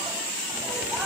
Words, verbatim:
(no speech)